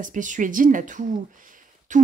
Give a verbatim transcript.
L'aspect suédine, là, tout, tout